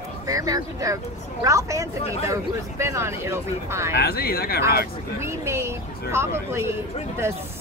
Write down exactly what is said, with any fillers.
Fair American joke. Ralph Anthony, though, who has been on It'll Be Fine. Has he? That guy rocks. Uh, we made probably the